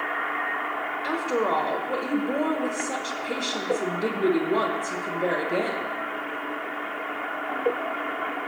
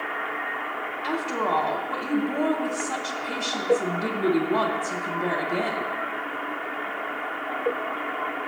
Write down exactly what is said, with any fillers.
After all, what you bore with such patience and dignity once, you can bear again.